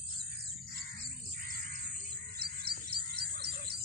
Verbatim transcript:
(no speech)